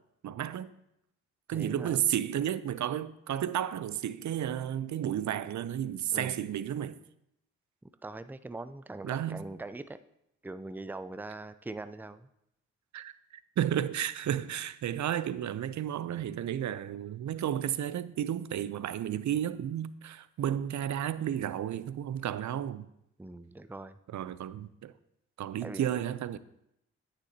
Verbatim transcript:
Mặt mắc lắm. Có nhiều Vậy lúc nó còn hả? xịt tới nhất mày coi cái coi TikTok nó còn xịt cái ờ, cái bụi vàng lên, nó nhìn sang Ừ. xịt mịn lắm mày. Tao thấy mấy cái món càng đắt Đó. càng càng ít đấy, kiểu người nhà giàu người ta kiêng ăn hay sao. Thì đó cũng là mấy cái món đó thì tao nghĩ là mấy cái omakase đó đi tốn tiền, mà bạn mà nhiều khi nó cũng bên Canada nó cũng đi rồi nó cũng không cần đâu. Ừ, để coi. Rồi còn còn đi Tại vì chơi hả tao nghĩ.